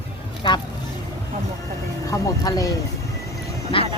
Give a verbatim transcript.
กับห่อหมกทะเลห่อหมกทะเลนะ